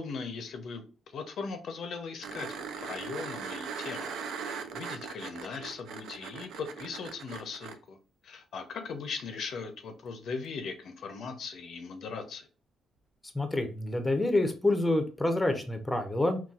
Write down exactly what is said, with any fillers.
удобно, если бы платформа позволяла искать по районам или темам, видеть календарь событий и подписываться на рассылку. А как обычно решают вопрос доверия к информации и модерации? Смотри, для доверия используют прозрачные правила,